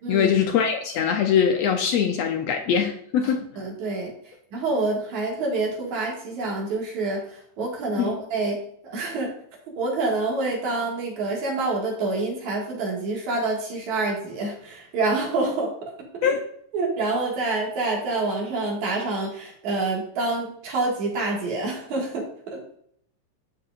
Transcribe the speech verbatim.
因为就是嗯。突然有钱了，还是要适应一下这种改变。嗯，对。然后我还特别突发奇想，就是我可能嗯。会我可能会当那个先把我的抖音财富等级刷到七十二级，然后然后在在在网上打赏，呃，当超级大姐。